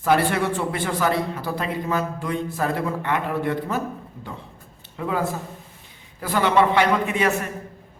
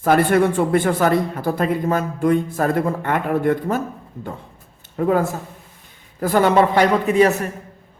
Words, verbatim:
চাৰি ছয় গুণ চৌব্বিছৰ চাৰি হাতত থাকিল কিমান দুই চাৰি দুগুণ আঠ আৰু দুইত কিমান দহ হৈ গ'ল আনসাৰ। তাৰপিছত নাম্বাৰ ফাইভত কি দি আছে